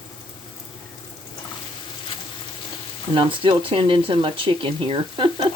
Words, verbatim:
And I'm still tending to my chicken here.